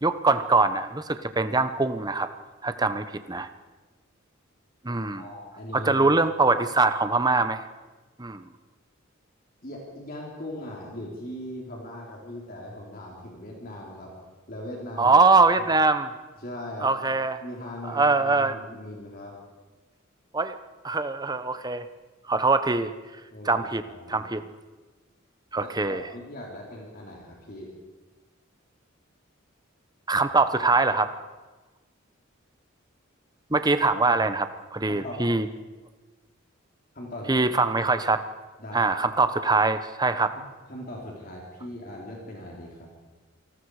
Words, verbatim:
ยุคก่อนๆน่ะรู้สึกจะเป็นย่างกุ้งนะครับถ้าจำไม่ผิดนะอืมอ๋ออันนี้เขาจะรู้เรื่องประวัติศาสตร์ของพม่าไหมอืมย่าย่างกุ้งอ่ะอยู่ที่พม่าครับพี่แต่ผมถามถึงเวียดนามครับแล้วเวียดนามอ๋อเวียดนามใช่ครับโอเคมีทางเออเออมินครับโอ้ยเออเออโอเคขอโทษทีจำผิดจำผิดโอเคพี่อยากได้เป็นอันไหนครับพี่คำตอบสุดท้ายเหรอครับเมื่อกี้ถามว่าอะไรนะครับพอดีพี่คำตอบพี่ฟังไม่ค่อยชัดอ่าคำตอบสุดท้ายใช่ครับคำตอบสุดท้ายพี่อ่านเลือกเป็นอะไรดีครับ